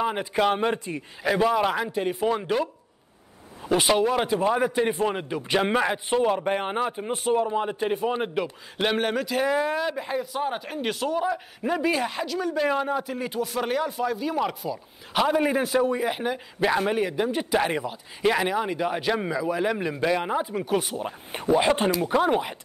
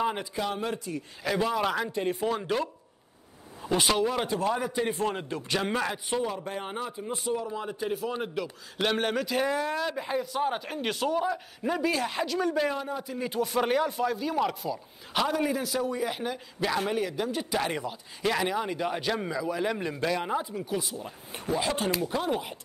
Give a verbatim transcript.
كانت كاميرتي عبارة عن تليفون دب وصورت بهذا التليفون الدب، جمعت صور بيانات من الصور مال التليفون الدب لملمتها بحيث صارت عندي صورة نبيها حجم البيانات اللي توفر لي الفايف دي مارك فور. هذا اللي دا نسويه احنا بعملية دمج التعريضات، يعني انا دا اجمع والملم بيانات من كل صورة واحطها بمكان واحد.